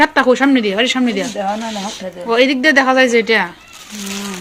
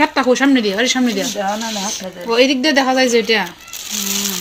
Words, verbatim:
হাতটা কো সামনে দিয়ে আরে সামনে দিয়ে দাও না না হাতটা দাও ও এদিক দিয়ে দেখা যায় যে এটা